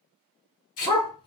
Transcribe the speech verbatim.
(no speech)